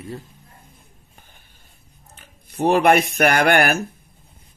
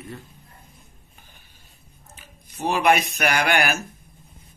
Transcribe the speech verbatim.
four by seven